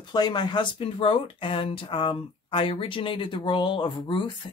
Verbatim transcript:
play my husband wrote, and um, I originated the role of Ruth